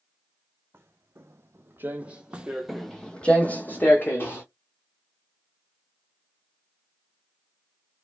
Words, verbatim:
Jenks Staircase. Jenks Staircase.